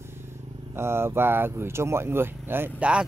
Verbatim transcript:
uh, và gửi cho mọi người. Đấy, đã